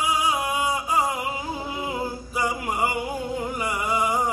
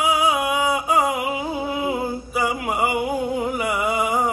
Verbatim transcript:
أنت مولانا